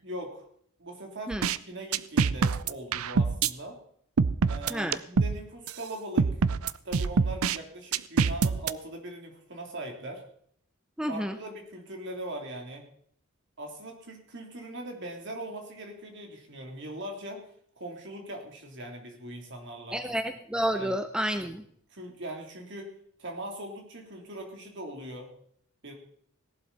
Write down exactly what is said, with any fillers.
Yok. Bu sefer Hı. Çin'e gittiğinde oldu bu aslında. Ee, Çin'de nüfus kalabalık. Tabii onlar yaklaşık dünyanın altıda biri nüfusuna sahipler. Hı hı. Farklı da bir kültürleri var yani. Aslında Türk kültürüne de benzer olması gerekiyor diye düşünüyorum. Yıllarca komşuluk yapmışız yani biz bu insanlarla. Evet, Ee, doğru. Aynen. kült yani çünkü temas oldukça kültür akışı da oluyor. Bir